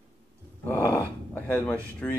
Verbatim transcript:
Ah, I had my streak.